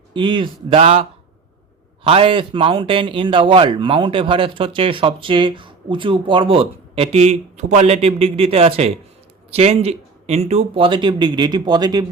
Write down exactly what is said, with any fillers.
Is the highest mountain in the world. Mount Everest হচ্ছে সবচেয়ে উঁচু পর্বত, এটি সুপারলেটিভ ডিগ্রিতে আছে। চেঞ্জ ইন্টু পজিটিভ ডিগ্রি, এটি পজিটিভ